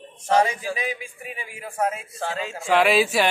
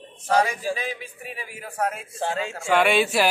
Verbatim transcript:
ਸਾਰੇ ਜਿੰਨੇ ਮਿਸਤਰੀ ਨੇ ਵੀਰ ਸਾਰੇ ਸਾਰੇ ਇੱਥੇ